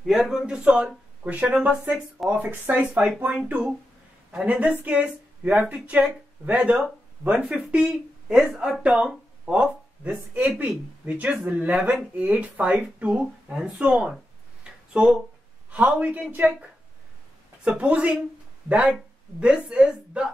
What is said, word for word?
we are going to solve question number six of exercise five point two, and in this case you have to check whether one hundred fifty is a term of this A P, which is eleven, eight, five, two and so on. So how we can check? Supposing that this is the